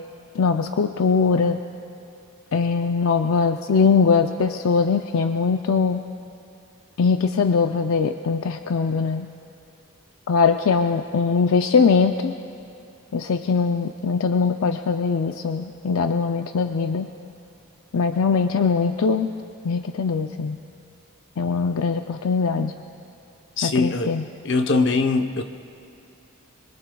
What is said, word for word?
novas culturas, é, novas línguas, pessoas, enfim, é muito enriquecedor fazer intercâmbio, né? Claro que é um, um investimento, eu sei que não, nem todo mundo pode fazer isso em dado momento da vida, mas realmente é muito enriquecedor, assim. É uma grande oportunidade para Sim, crescer. eu também, eu